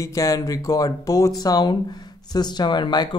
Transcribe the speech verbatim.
We can record both sound system and microphone